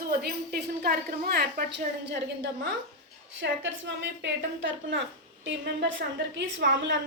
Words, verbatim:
ఉదయం టిఫిన్ కార్యక్రమం ఏర్పాటు చేయడం జరిగిందమ్మా. శేఖర్ స్వామి పీఠం తరపున టీం మెంబర్స్ అందరికీ స్వాములు